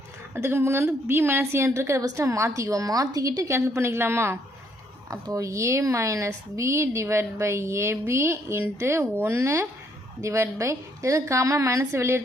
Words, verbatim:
அதுக்கு நம்ம வந்து பி மைனஸ் ஏன்னு இருக்க ஃபஸ்ட்டு மாற்றிக்குவோம். மாற்றிக்கிட்டு கேன்சல் பண்ணிக்கலாமா? அப்போது ஏ minus B divide by AB into ஒன்று டிவைட் பை இது காமனாக மைனஸ் வெளியே